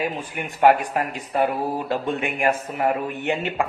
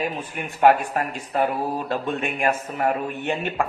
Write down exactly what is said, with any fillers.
Muslims పాకిస్తాన్కి ఇస్తారు, డబ్బులు దెంగేస్తున్నారు, ఇవన్నీ